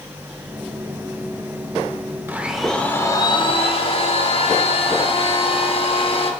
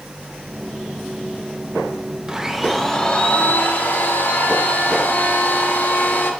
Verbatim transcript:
(no speech)